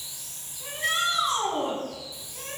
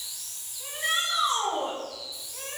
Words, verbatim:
No!